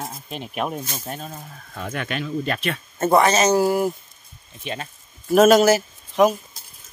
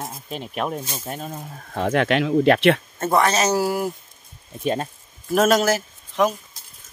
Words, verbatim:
À, cái này kéo lên không cái nó, nó hở ra cái nó ui đẹp chưa? Anh gọi anh anh Thiện á. Nâng nâng lên không?